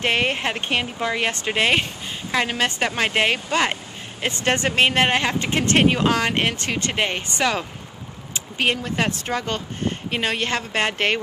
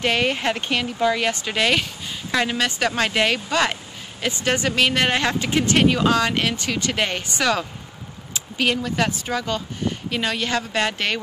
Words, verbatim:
day, had a candy bar yesterday, kind of messed up my day, but it doesn't mean that I have to continue on into today. So, being with that struggle, you know, you have a bad day